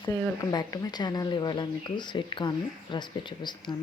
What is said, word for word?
Welcome back to my channel. ఇవాళ మీకు sweet corn recipe చూపిస్తున్నాను.